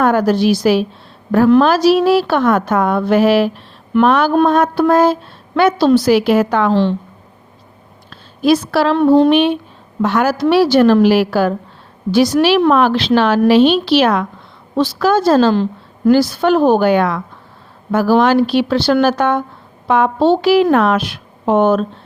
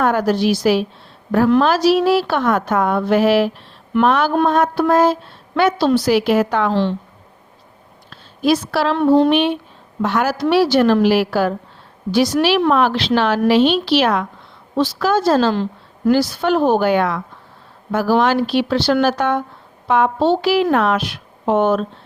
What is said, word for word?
नारद जी से, ब्रह्मा जी ने कहा था वह माघ महात्म्य मैं तुमसे कहता हूँ। इस कर्म भूमि भारत में जन्म लेकर जिसने माघ स्नान नहीं किया उसका जन्म निष्फल हो गया। भगवान की प्रसन्नता पापों के नाश और